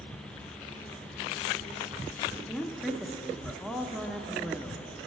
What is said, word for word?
And Princess feet were all drawn up in a row.